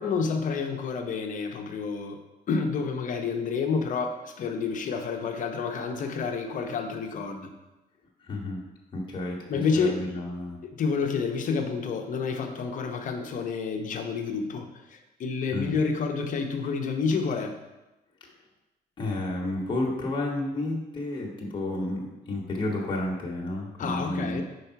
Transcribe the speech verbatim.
Non saprei ancora bene proprio dove magari andremo, però spero di riuscire a fare qualche altra vacanza e creare qualche altro ricordo. Mh-mh. Okay, ti Ma invece, piacerebbe ti volevo chiedere, visto che appunto non hai fatto ancora vacanzone, diciamo, di gruppo, il mh. miglior ricordo che hai tu con i tuoi amici qual è? Ehm, pol probabilmente tipo, mhmm, in periodo quarantena, Ah, quindi okay.